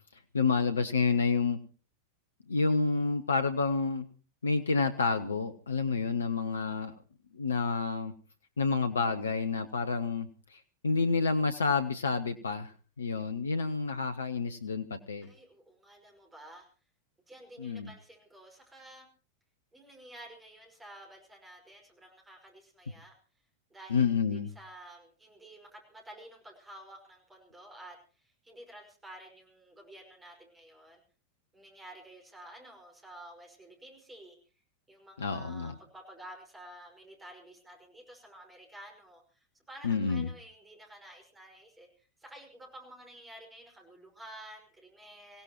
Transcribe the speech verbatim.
Lumalabas ngayon na yung yung para bang may tinatago, alam mo yun, na mga na na mga bagay na parang hindi nila masabi-sabi pa, yun. Yun ang nakakainis dun pati. Ay, oo nga. Alam mo ba, diyan din yung Hmm. napansin ko. Saka yung nangyayari ngayon sa bansa natin sobrang nakakadismaya dahil din Mm. sa hindi makat matalinong paghawak ng pondo at hindi transparent yung gobyerno natin ngayon. Yung nangyari ngayon sa ano, sa West Philippine Sea, yung mga Oo nga. pagpapagamit sa military base natin dito sa mga Amerikano. So, parang ano, Mm. eh, hindi na kanais-nais, eh. Saka yung iba pang mga nangyayari ngayon na kaguluhan, krimen.